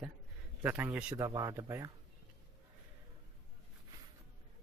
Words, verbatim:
Zaten yaşı da vardı baya.